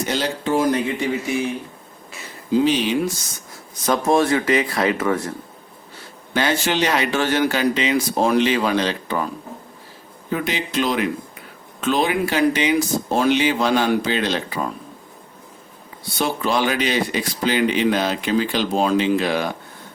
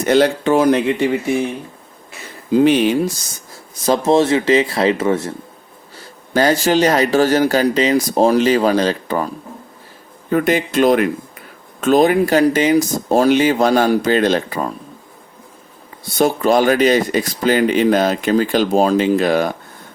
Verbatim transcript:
electronegativity means, suppose you take hydrogen. Naturally hydrogen contains only one electron. You take chlorine. Chlorine contains only one unpaired electron. So already I explained in uh, chemical bonding uh,